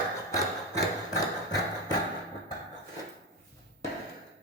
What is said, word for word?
(no speech)